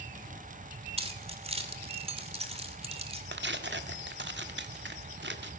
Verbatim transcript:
(no speech)